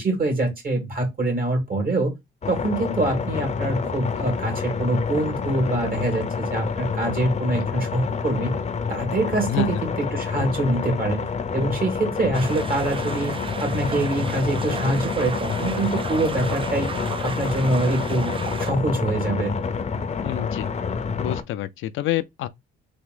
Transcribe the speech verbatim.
বেশি হয়ে যাচ্ছে ভাগ করে নেওয়ার পরেও তখন কিন্তু আপনি আপনার খুব আ কাছের কোনো বন্ধু বা দেখা যাচ্ছে যে আপনার কাজের কোনো একজন সহকর্মী তাদের কাছ হ্যাঁ, থেকে হ্যাঁ। কিন্তু একটু সাহায্য নিতে পারেন। এবং সেই ক্ষেত্রে আসলে তারা যদি আপনাকে এই কাজে একটু সাহায্য করে তখন কিন্তু পুরো ব্যাপারটাই আপনার জন্য একটু সহজ হয়ে যাবে। উম জি, বুঝতে পারছি। তবে আপ